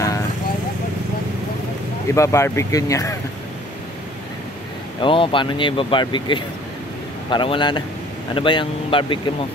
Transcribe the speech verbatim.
uh, iba-barbecue niya. Ewan ko paano niya iba-barbecue. Parang wala na. Ano ba yung barbecue mo?